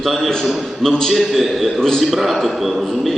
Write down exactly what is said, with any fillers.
Питання, щоб навчити розібрати то, розумієте?